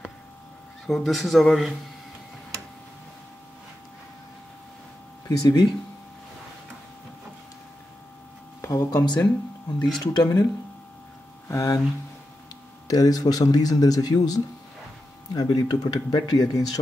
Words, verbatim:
So this is our P C B. Power comes in on these two terminals, and there is, for some reason, there is a fuse, I believe to protect battery against short.